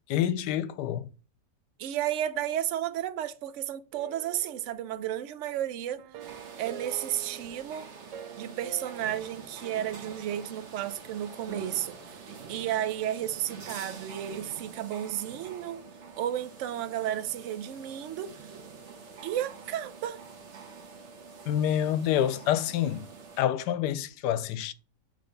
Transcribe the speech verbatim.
Que ridículo. E aí é daí é só ladeira abaixo, porque são todas assim, sabe? Uma grande maioria é nesse estilo de personagem que era de um jeito no clássico e no começo. E aí é ressuscitado e ele fica bonzinho, ou então a galera se redimindo e acaba. Meu Deus, assim, a última vez que eu assisti.